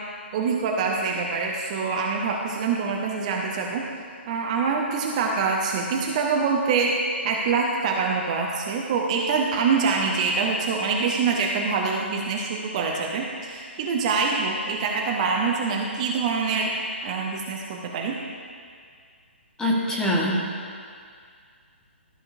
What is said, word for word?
অভিজ্ঞতা আছে এই ব্যাপারে। সো আমি ভাবতেছিলাম তোমার কাছে জানতে চাবো। আহ, আমার কিছু টাকা আছে, কিছু টাকা বলতে এক লাখ টাকার মতো আছে। তো এটা আমি জানি যে এটা হচ্ছে অনেক বেশি না যে একটা ভালো বিজনেস শুরু করা যাবে, কিন্তু যাই হোক এই টাকাটা বাড়ানোর জন্য আমি কি ধরনের বিজনেস করতে পারি? আচ্ছা,